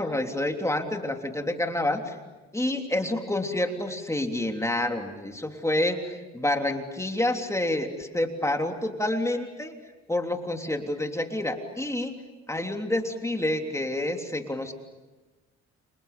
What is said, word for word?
realizó de hecho antes de las fechas de carnaval, y esos conciertos se llenaron. Eso fue, Barranquilla se, se paró totalmente por los conciertos de Shakira. Y hay un desfile que se conoce